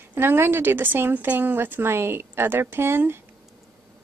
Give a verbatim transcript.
And I'm going to do the same thing with my other pin.